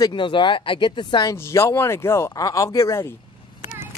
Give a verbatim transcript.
signals, alright? I get the signs. Y'all want to go. I I'll get ready.